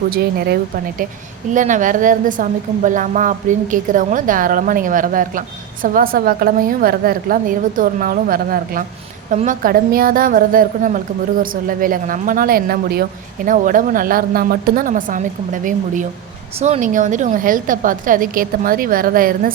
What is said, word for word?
பூஜையை நிறைவு பண்ணிவிட்டு, இல்லை நான் விரதம் இருந்து சாமி கும்பிடலாமா அப்படின்னு கேட்குறவங்களும் தாராளமாக நீங்கள் விரதம் இருக்கலாம். செவ்வாய் செவ்வாய்க்கிழமையும் விரதம் இருக்கலாம், அந்த இருபத்தோரு நாளும் விரதம் இருக்கலாம். ரொம்ப கடுமையாக தான் விரதம் இருக்குன்னு நம்மளுக்கு முருகர் சொல்லவே இல்லைங்க. நம்மளால் என்ன முடியும், ஏன்னா உடம்பு நல்லா இருந்தால் மட்டும்தான் நம்ம சாமி கும்பிடவே முடியும். ஸோ நீங்கள் வந்துட்டு உங்கள் ஹெல்த்தை பார்த்துட்டு அதுக்கேற்ற மாதிரி விரதம் இருந்து